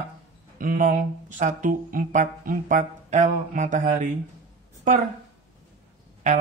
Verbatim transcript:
nol satu empat empat L matahari per